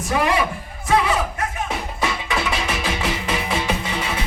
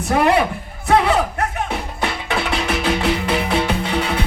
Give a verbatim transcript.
So, so, let's go.